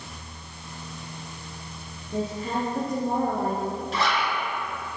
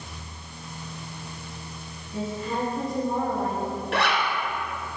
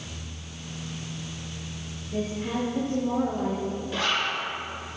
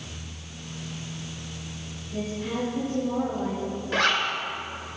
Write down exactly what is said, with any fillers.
This has been demoralizing.